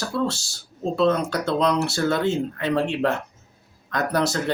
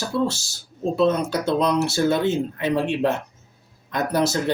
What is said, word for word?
sa krus upang ang katawang sila rin ay mag-iba at nang sa